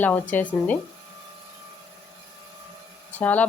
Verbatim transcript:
ఇలా వచ్చేసింది. చాలా